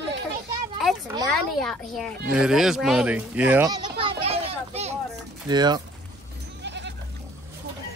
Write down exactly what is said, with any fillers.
It's muddy out here. It is muddy. Yeah. Yeah.